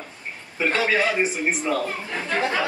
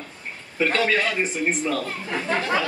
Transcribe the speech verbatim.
Только я адреса не знал.